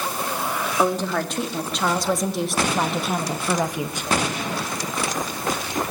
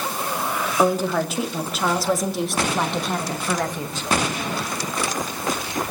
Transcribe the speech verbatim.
Owing to hard treatment, Charles was induced to fly to Canada for refuge.